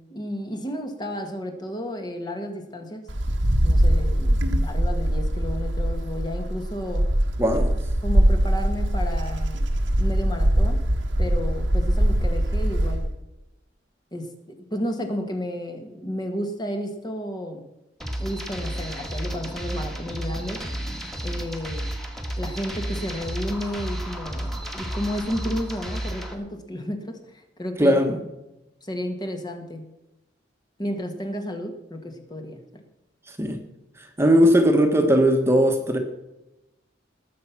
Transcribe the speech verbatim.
Y, y sí me gustaba, sobre todo eh, largas distancias, no sé, arriba de diez kilómetros o ya incluso wow. como prepararme para medio maratón, pero pues es algo que dejé igual. Este, pues no sé, como que me, me gusta, he visto, he visto no sé, en la tele cuando son los maratones grandes, eh, la gente que se reúne y como, y como es un triunfo, ¿no? Correr tantos kilómetros, creo que claro. sería interesante. Mientras tenga salud, creo que sí podría ser. Sí. A mí me gusta correr, pero tal vez dos, tres,